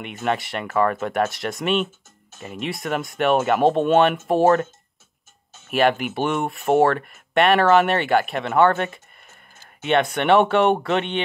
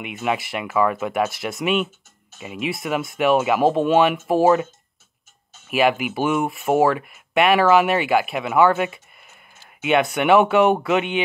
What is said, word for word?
these next-gen cars, but that's just me. Getting used to them still. We got Mobil one, Ford. You have the blue Ford banner on there. You got Kevin Harvick. You have Sunoco, Goodyear.